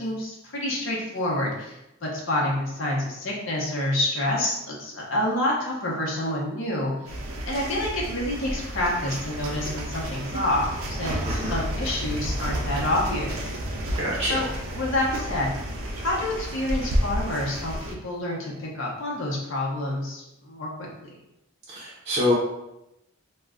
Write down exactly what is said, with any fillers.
seems pretty straightforward, but spotting the signs of sickness or stress looks a lot tougher for someone new. And I feel like it really takes practice to notice when something's off, since some issues aren't that obvious. Gotcha. So, with that said, how do experienced farmers help people learn to pick up on those problems more quickly? So